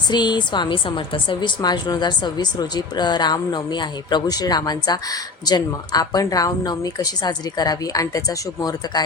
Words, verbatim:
श्री स्वामी समर्थ. सव्वीस मार्च दोन हजार सव्वीस रोजी रामनवमी आहे. प्रभू श्रीरामांचा जन्म. आपण रामनवमी कशी साजरी करावी आणि त्याचा शुभ मुहूर्त काय